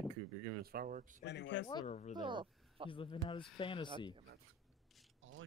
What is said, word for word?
Coop, you're giving us fireworks. Anyway, Kessler over there. He's living out his fantasy.